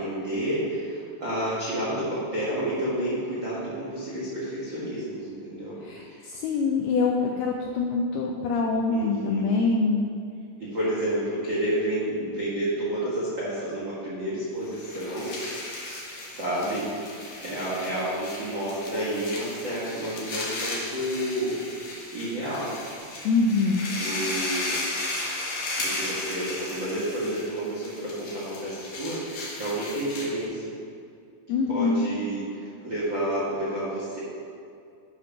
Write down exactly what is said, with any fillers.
Aprender a tirar do papel e também cuidado com possíveis perfeccionismos, entendeu? Sim, e eu eu quero tudo muito pra ontem Uhum. também. E, por exemplo, querer ven vender todas as peças numa primeira exposição, sabe, é a é algo que mostra aí uma cer uma visão um pouco irreal Uhum. do do que você precisa. Às vezes, por exemplo, uma pessoa que vai comprar uma peça sua, realmente tem interesse, que Uhum. pode levar levar você